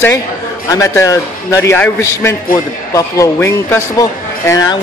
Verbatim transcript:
I'm at the Nutty Irishman for the Buffalo Wing Festival, and I'm